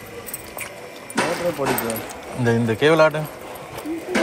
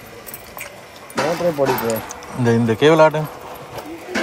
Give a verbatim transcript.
மோட்டரே படிக்கும் இந்த இந்த கேபிள் ஆட்டம்